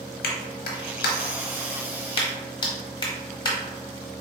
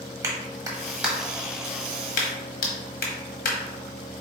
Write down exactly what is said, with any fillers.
(no speech)